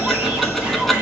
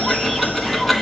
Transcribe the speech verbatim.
(no speech)